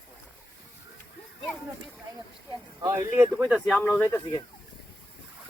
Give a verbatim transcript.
হ্যাঁ ইলিগে তো কইতাছি আমরাও যাইতাছি গে